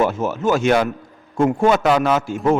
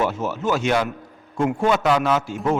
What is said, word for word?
หัวหัวหัวเฮียนกลุ่มขั้วตานาติโบ